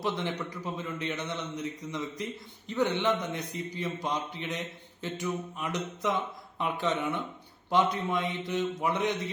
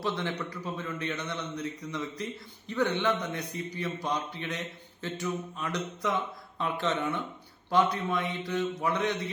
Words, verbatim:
ഒപ്പം തന്നെ പെട്രോൾ പമ്പിന് വേണ്ടി ഇടനിലനിന്നിരിക്കുന്ന വ്യക്തി, ഇവരെല്ലാം തന്നെ സി പി എം പാർട്ടിയുടെ ഏറ്റവും അടുത്ത ആൾക്കാരാണ്. പാർട്ടിയുമായിട്ട് വളരെയധികം